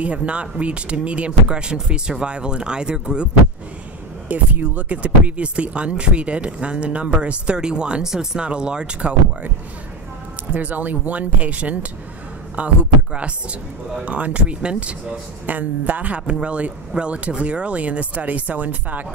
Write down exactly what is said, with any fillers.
We have not reached a median progression-free survival in either group. If you look at the previously untreated, and the number is thirty-one, so it's not a large cohort, there's only one patient uh, who progressed on treatment, and that happened rel relatively early in the study. So in fact,